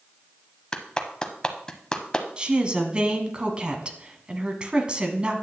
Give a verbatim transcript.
She is a vain coquette, and her tricks have not